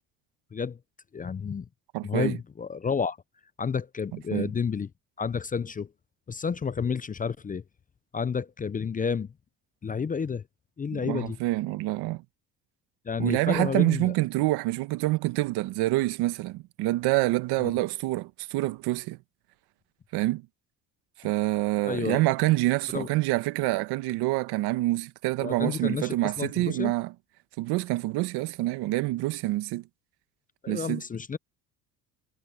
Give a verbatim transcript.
بجد يعني حرفيًا. مواهب روعة. عندك آآ حرفيًا. ديمبلي، عندك سانشو، بس سانشو ما كمّلش مش عارف ليه، عندك بيلينجهام، لعيبة إيه ده! إيه اللعيبة آه دي! حرفيًا والله. يعني ولاعيبة الفرق ما حتى مش بين ممكن تروح، مش ممكن تروح، ممكن تفضل زي رويس مثلا. الواد ده الواد ده والله إمم، أسطورة، أسطورة في بروسيا. فاهم؟ ف يا أيوه، عم اكانجي نفسه، أسطورة. اكانجي على فكره، اكانجي اللي هو كان عامل موسم تلات هو اربع أكانجي مواسم كان اللي ناشئ فاتوا مع أصلًا في السيتي بروسيا؟ مع في بروس، كان في بروسيا اصلا. ايوه جاي من بروسيا من السيتي أيوه يا عم، للسيتي. بس مش